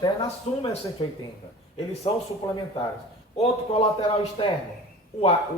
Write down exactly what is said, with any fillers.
interna assume essa cento e oitenta. Eles são suplementares. Outro colateral externo, o,